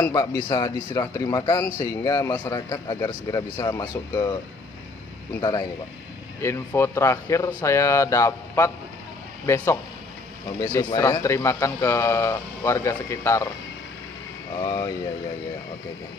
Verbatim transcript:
Pak bisa diserah terimakan sehingga masyarakat agar segera bisa masuk ke Huntara ini, Pak? Info terakhir saya dapat besok, oh, besok diserah ya? terimakan ke warga sekitar. Oh iya iya iya, oke oke.